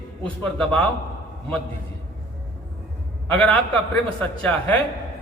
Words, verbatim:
उस पर दबाव मत दीजिए। अगर आपका प्रेम सच्चा है